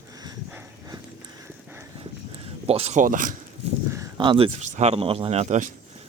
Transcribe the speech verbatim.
по сходах. А, дивіться, гарно можна глянути. Ось